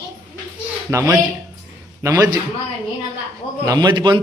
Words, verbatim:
ನಮ್ಮಜ್ಜಿ ನಮ್ಮಜ್ಜಿ ನಮ್ಮಜ್ಜಿ ಬಂದು